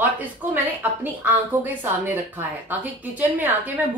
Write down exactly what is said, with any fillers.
और इसको मैंने अपनी आंखों के सामने रखा है ताकि किचन में आके मैं